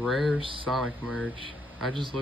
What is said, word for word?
Rare Sonic merch. I just looked